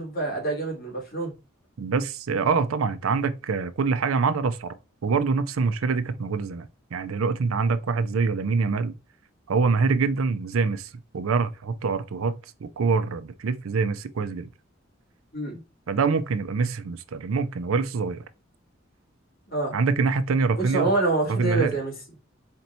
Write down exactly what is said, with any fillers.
شوف بقى اداء جامد من برشلونه. بس اه طبعا انت عندك آه، كل حاجه ما عدا راس حرب، وبرضه نفس المشكله دي كانت موجوده زمان. يعني دلوقتي انت عندك واحد زي لامين يامال، هو مهاري جدا زي ميسي، وبيعرف يحط ارتوهات وكور بتلف زي ميسي كويس جدا. امم. فده ممكن يبقى ميسي في المستقبل، ممكن، هو لسه صغير. اه. عندك الناحيه التانيه بص رافينيا، عموما هو راجل المفروض يبقى زي مهاري. ميسي.